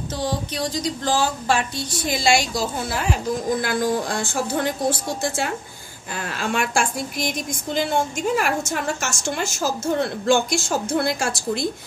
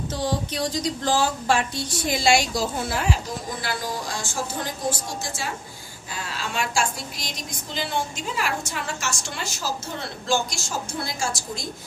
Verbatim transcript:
তো কেউ যদি ব্লক, বাটিক, সেলাই, গহনা এবং অন্যান্য সব ধরনের কোর্স করতে চান আমার তাসনিম ক্রিয়েটিভ স্কুলে নক দিবেন। আর হচ্ছে আমরা কাস্টমার সব ধরনের ব্লকের সব ধরনের কাজ করি।